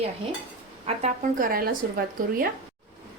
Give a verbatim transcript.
आहे. आता आपण करायला सुरुवात करूया.